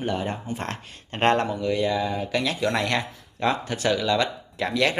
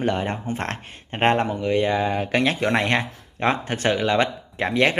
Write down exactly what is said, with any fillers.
lời đâu, không phải. Thành ra là mọi người cân nhắc chỗ này ha. Đó, thực sự là Bách cảm giác